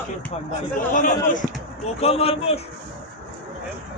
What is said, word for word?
Okan var boş. Okan var boş.